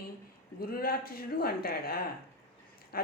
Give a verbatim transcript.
గురు రాక్షసుడు అంటాడా?